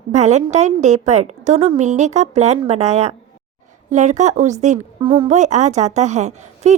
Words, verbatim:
Valentine day पर दोनों मिलने का प्लान बनाया। लड़का उस दिन मुंबई आ जाता है। फिर